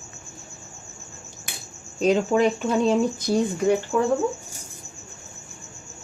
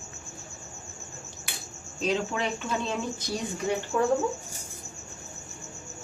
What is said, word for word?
এর উপরে একটুখানি আমি চিজ গ্রেট করে দেবো।